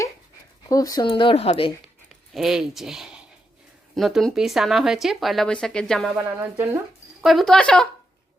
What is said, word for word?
খুব সুন্দর হবে। এই যে নতুন পিস আনা হয়েছে পয়লা বৈশাখের জামা বানানোর জন্য। কই বুতু আসো,